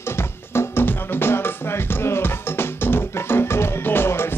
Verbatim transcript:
Down the Palisade Club with the Fifth Wall Boys.